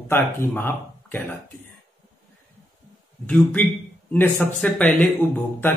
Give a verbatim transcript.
उपभोक्ता की माप कहलाती है। ड्यूपिट ने सबसे पहले उपभोक्ता